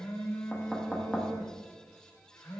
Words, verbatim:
(no speech)